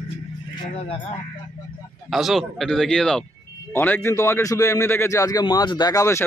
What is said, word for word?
আসো একটু দেখিয়ে দাও। অনেকদিন তোমাকে শুধু এমনি দেখেছি, আজকে মাছ দেখাবে।